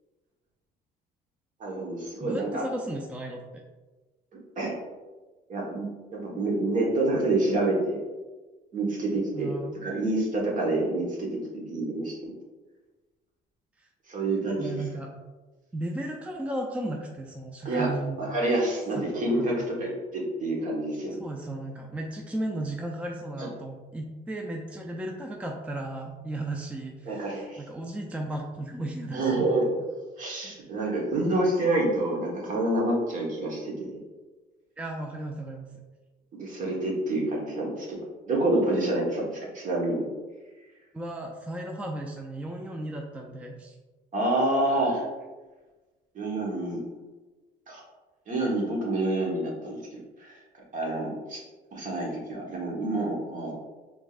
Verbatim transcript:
あの、すごいどうやってなんか、探すんですか、ああいうのって。いや、やっぱネネットとかで調べて見つけてきて、とか、あインスタとかで見つけてきて ディーエム して、そういう感あ、いや、じです。なんか、レベル感がわかんなくて、そのいや、わか食品りやす。だって金額とか言ってっていう感じですよね。そうですよ。なんか、めっちゃ決めんの時間かかりそうだなと言って、めっちゃレベル高かったら嫌だし、わかります。なんかおじいちゃんばっかりも嫌だし。なんか運動してないと、なんか体なまっちゃう気がしてて、いやー、わかります、わかります。で、それでっていう感じなんですけど、どこのポジションやってたんですか、ちなみに。は、サイドハーフでしたね。よんよんにだったんで、ああ、よんよんにか。よんよんに、僕もよんよんにだったんですけど、あの、幼い時は。でも今は、